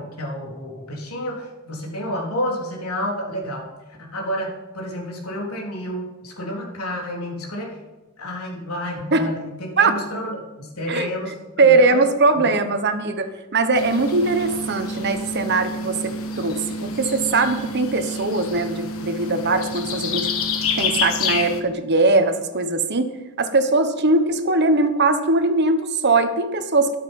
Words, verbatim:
que é o o peixinho, você tem o arroz, você tem a alga, legal. Agora, por exemplo, escolher um pernil, escolher uma carne, escolher ai, vai, olha, te temos problemas, teremos problemas. Teremos problemas, amiga. Mas é, é muito interessante, né, esse cenário que você trouxe, porque você sabe que tem pessoas, né, de, devido a várias condições, a gente pensar que na época de guerra, essas coisas assim, as pessoas tinham que escolher mesmo quase que um alimento só. E tem pessoas que